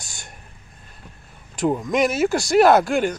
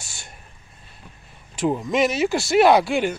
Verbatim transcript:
to a minute. You can see how good it